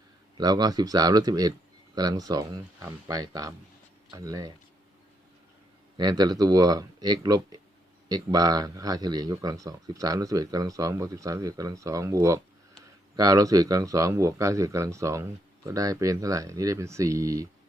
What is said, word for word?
เราก็สิบสามลบสิบเอ็ดกำลังสองทำไปตามอันแรกแทนแต่ละตัว x ลบ x บาร์ค่าเฉลี่ยยกกำลังสองสิบสามลบสิบเอ็ดกำลังสองบวกสิบสามลบสิบเอ็ดกำลังสองบวกเก้าลบสิบเอ็ดกำลังสองบวกเก้าสิบเอ็ดกำลังสองก็ได้เป็นเท่าไหร่นี่ได้เป็นสี่